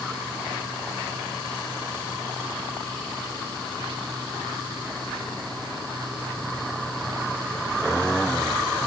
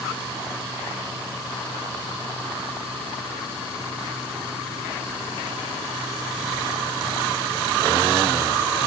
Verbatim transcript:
(no speech)